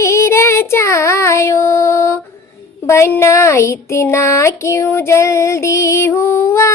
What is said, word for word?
रचायो, बना इतना क्यों जल्दी हुआ